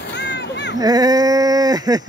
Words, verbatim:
えー